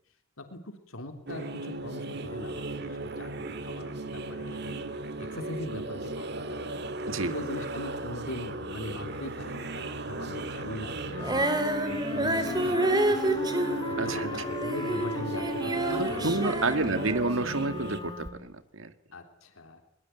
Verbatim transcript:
আপনি খুব চমৎকার কিছু পরামর্শ দিলেন আমাকে আসলে চাকরি পাওয়ার ব্যাপারে মানে এক্সারসাইজ এর ব্যাপারে যে কথাটা। জি। এটা কিন্তু আসলে আমার কোনদিন মানে মাথাতেই ছিল না। আমার সামনে আসলে Am I forever doomed আচ্ছা, আচ্ছা। to এটা আমার live জন্য আসলে ভালো হবে। তাহলে in ঘুমানোর আগে না your দিনে অন্য সময় কিন্তু করতে পারেন আপনি আরকি। আচ্ছা।